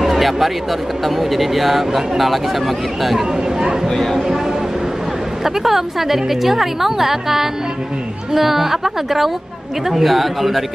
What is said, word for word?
tiap hari itu harus ketemu, jadi dia udah kenal lagi sama kita gitu. Oh ya. Tapi kalau misalnya dari kecil harimau nggak akan nge apa ngegerawuk gitu? Enggak, kalau dari